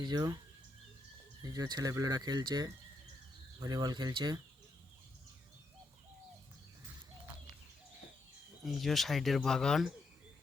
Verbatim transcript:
এই যে এই যে ছেলেপেলেরা খেলছে, ভলিবল খেলছে। এই যে সাইডের বাগান।